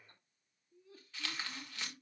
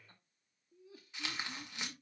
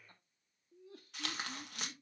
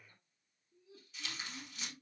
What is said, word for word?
(no speech)